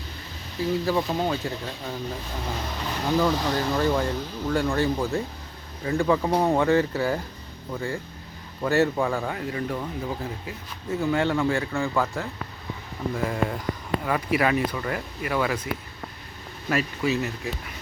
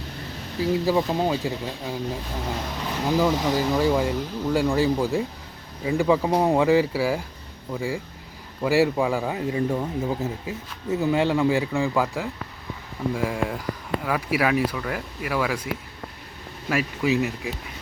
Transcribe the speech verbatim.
இங்கே இந்த பக்கமும் வச்சுருக்கிறேன். நந்தவனத்தினுடைய நுழைவாயில் உள்ளே நுழையும் போது ரெண்டு பக்கமும் வரவேற்கிற ஒரு வரவேற்பாளராக இது ரெண்டும் இந்த பக்கம் இருக்குது. இதுக்கு மேலே நம்ம ஏற்கனவே பார்த்த அந்த ராட்கி ராணி சொல்கிற இரவரசி நைட் குயின் இருக்குது.